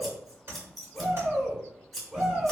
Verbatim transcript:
(no speech)